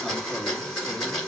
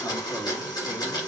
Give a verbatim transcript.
Okay